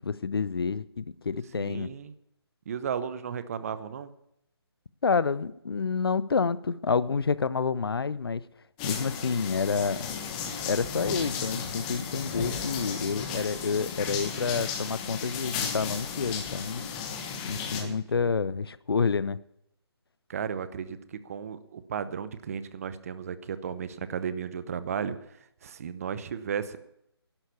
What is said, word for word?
você deseja que, que ele tenha. Sim. E os alunos não reclamavam, não? Cara, não tanto. Alguns reclamavam mais, mas mesmo assim, era, era só eu. Então eu tinha que entender que eu, era, eu, era eu pra tomar conta do salão inteiro. Então não tinha muita escolha, né? Cara, eu acredito que com o padrão de cliente que nós temos aqui atualmente na academia onde eu trabalho, se nós tivesse,